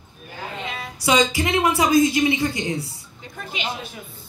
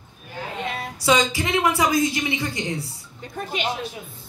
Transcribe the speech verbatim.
Yeah. So, can anyone tell me who Jiminy Cricket is? The cricket.